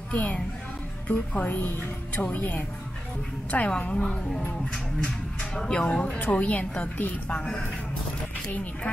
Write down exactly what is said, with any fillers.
店不可以抽烟，在网络有抽烟的地方给你看。